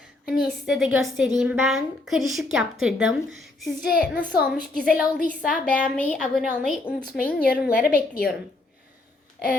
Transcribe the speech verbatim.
Hani size de göstereyim. Ben karışık yaptırdım. Sizce nasıl olmuş? Güzel olduysa beğenmeyi, abone olmayı unutmayın. Yorumlara bekliyorum.